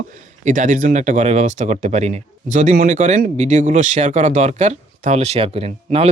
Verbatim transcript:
এই দাদির জন্য একটা ঘরের ব্যবস্থা করতে পারি না। যদি মনে করেন ভিডিওগুলো শেয়ার করা দরকার তাহলে শেয়ার করেন, নাহলে